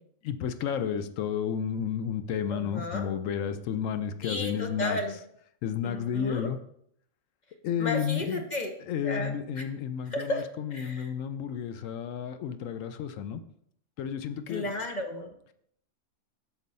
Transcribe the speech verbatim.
Y pues claro, es todo un, un tema, ¿no? Como Ajá. ver a estos manes que hacen Sí, total. snacks, snacks de Ujú. hielo. En, Imagínate, o en, sea, en, en McDonald's comiendo una hamburguesa ultra grasosa, ¿no? Pero yo siento que claro.